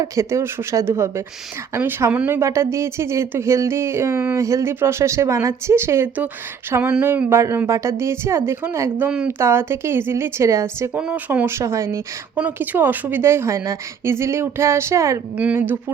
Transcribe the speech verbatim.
আর খেতেও সুস্বাদু হবে। আমি সামান্যই বাটার দিয়েছি, যেহেতু হেলদি হেলদি প্রসেসে বানাচ্ছি সেহেতু সামান্যই বাটার দিয়েছি। আর দেখুন একদম তাওয়া থেকে ইজিলি ছেড়ে আসছে, কোনো সমস্যা হয়নি, কোনো কিছু অসুবিধাই হয় না, ইজিলি উঠে আসে। আর দুপুর